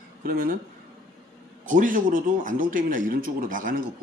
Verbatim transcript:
그러면은 거리적으로도 안동댐이나 이런 쪽으로 나가는 거